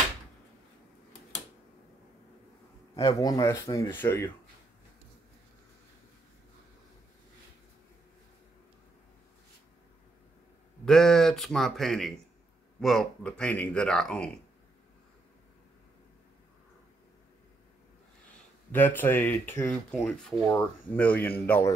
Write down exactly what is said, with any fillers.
I have one last thing to show you. That's my painting. Well, the painting that I own. That's a two point four million dollar